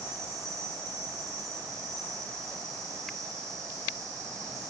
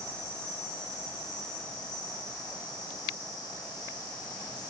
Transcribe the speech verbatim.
(no speech)